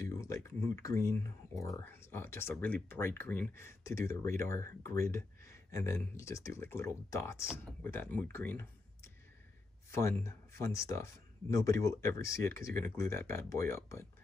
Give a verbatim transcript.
do like mood green or uh, just a really bright green to do the radar grid, and then you just do like little dots with that mood green. Fun, fun stuff. Nobody will ever see it because you're going to glue that bad boy up, but